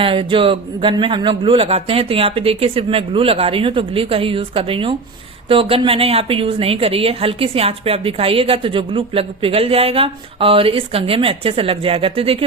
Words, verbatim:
जो गन में हम लोग ग्लू लगाते हैं। तो यहाँ पे देखिए सिर्फ मैं ग्लू लगा रही हूँ, तो ग्लू का ही यूज कर रही हूँ। तो गन मैंने यहाँ पे यूज नहीं करी है। हल्की सी आंच पे आप दिखाइएगा तो जो ग्लू प्लग पिघल जाएगा और इस कंघे में अच्छे से लग जाएगा। तो देखिए